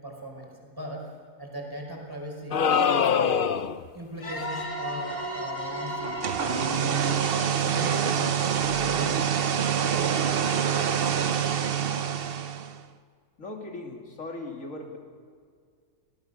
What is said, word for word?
performance, but at the data privacy oh. implications are no kidding, sorry, your